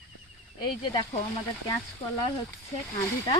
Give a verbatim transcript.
এই যে দেখো আমাদের কাঁচকলা হচ্ছে কাঁধিটা